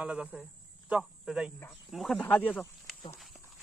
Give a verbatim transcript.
আছে চ যাই মুখে ঢাকা দিয়ে চ